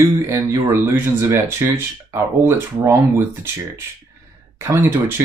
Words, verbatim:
You and your illusions about church are all that's wrong with the church. Coming into a church